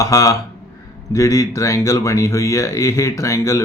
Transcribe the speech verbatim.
ਆਹ ਜਿਹੜੀ ਟ੍ਰਾਇੰਗਲ ਬਣੀ ਹੋਈ ਹੈ, ਇਹ ਟ੍ਰਾਇੰਗਲ